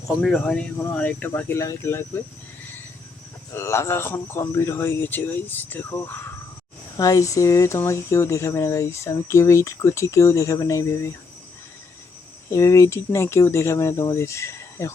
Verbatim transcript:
Complete হয়নি এখনো, আরেকটা বাকি লাগাইতে লাগবে। লাগা এখন কমপ্লিট হয়ে গেছে গাইস। দেখো গাইস এভাবে তোমাকে কেউ দেখাবে না গাইস, আমি কেউ এডিট করছি কেউ দেখাবে না, এইভাবে এভাবে এডিট না কেউ দেখাবে না তোমাদের।